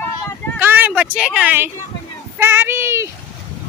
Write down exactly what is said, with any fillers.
कहाँ है बच्चे? कहाँ है? फेरी